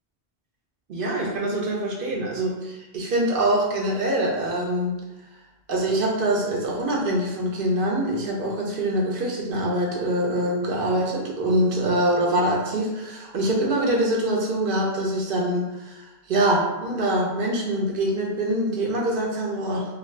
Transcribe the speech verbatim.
Ja, ich kann das total verstehen. Also, ich finde auch generell, ähm also, ich habe das jetzt auch unabhängig von Kindern ich habe auch ganz viel in der Geflüchtetenarbeit, äh, äh, gearbeitet und, äh oder war da aktiv. Und ich habe immer wieder die Situation gehabt, dass ich dann, ja, ne, da Menschen begegnet bin, die immer gesagt haben: „Boah“